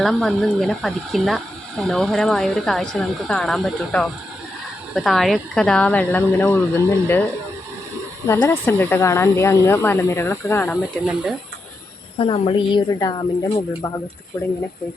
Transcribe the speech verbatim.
വെള്ളം വന്ന് ഇങ്ങനെ പതിക്കുന്ന മനോഹരമായൊരു കാഴ്ച നമുക്ക് കാണാൻ പറ്റും കേട്ടോ. അപ്പോൾ താഴെയൊക്കെ അതാ വെള്ളം ഇങ്ങനെ ഒഴുകുന്നുണ്ട്. നല്ല രസമുണ്ട് കേട്ടോ കാണാൻ. എൻ്റെ അങ്ങ് മലനിരകളൊക്കെ കാണാൻ പറ്റുന്നുണ്ട്. അപ്പോൾ നമ്മൾ ഈ ഒരു ഡാമിൻ്റെ മുകൾ ഭാഗത്ത് കൂടെ ഇങ്ങനെ പോയി